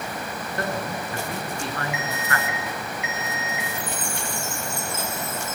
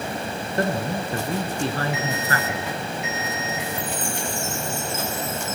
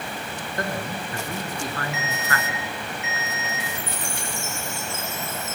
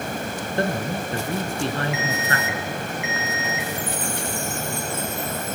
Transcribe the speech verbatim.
Suddenly, the weeds behind him crackled.